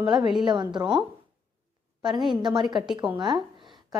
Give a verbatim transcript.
நம்மள வெளியில் வந்துடும். பாருங்கள், இந்த மாதிரி கட்டிக்கோங்க.